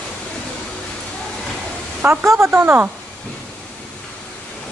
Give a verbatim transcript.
啊，胳膊动动。